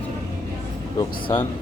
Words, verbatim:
Yok sen